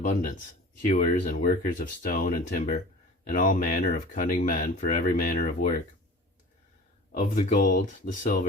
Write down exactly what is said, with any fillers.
abundance, hewers and workers of stone and timber, and all manner of cunning men for every manner of work. Of the gold, the silver,